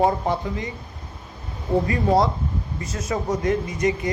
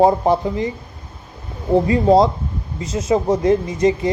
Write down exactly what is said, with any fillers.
পর প্রাথমিক অভিমত বিশেষজ্ঞদের নিজেকে